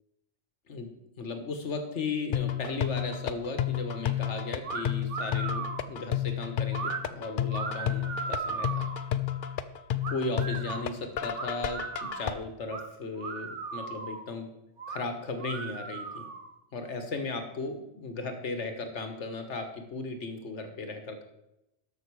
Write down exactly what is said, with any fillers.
उम, मतलब उस वक़्त ही अ, पहली बार ऐसा हुआ कि जब हमें कहा गया कि सारे लोग घर से काम करेंगे और वो लॉकडाउन का समय था। कोई ऑफ़िस जा नहीं सकता था, चारों तरफ मतलब एकदम खराब खबरें ही आ रही थी और ऐसे में आपको घर पे रहकर काम करना था, आपकी पूरी टीम को घर पे रहकर